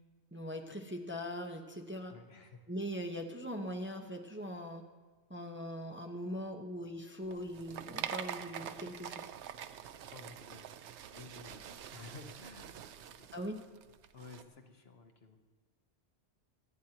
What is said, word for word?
Ouais, très fêtard et cetera. Ouais. Mais heu, il y a toujours un moyen, enfin, toujours un un un moment où il faut y on parle de quelque chose. Après on habite, heu, on est chez soi. Ah oui? Ouais, c'est ça qui est chiant avec eux.